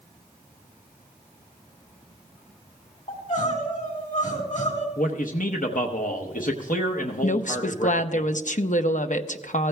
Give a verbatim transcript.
What is needed above all is a clear and wholehearted... Noakes was glad there was too little of it to cause